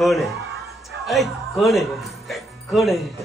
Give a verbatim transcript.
कौन है? कौन है? कौन है?